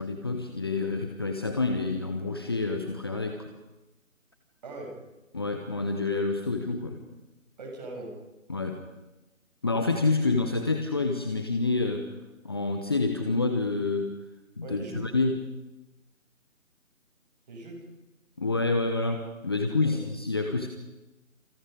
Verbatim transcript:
À l'époque, il avait récupéré le sapin, il, est, il a embroché euh, son frère avec. Quoi. Ah ouais? Ouais, bon, on a dû aller à l'hosto et tout, quoi. Ah, carrément. Ouais. Bah, en fait, c'est juste que dans sa tête, tu vois, il s'imaginait euh, en, tu sais, les tournois de, ouais, de chevalier. Les jeux? Ouais, ouais, voilà. Bah, du coup, il, il a cru.